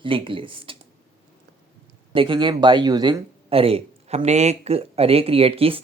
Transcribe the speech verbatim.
Link list. देखेंगे by using अरे, हमने एक अरे क्रिएट की